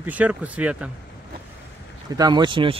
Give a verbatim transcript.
пещерку света. И там очень-очень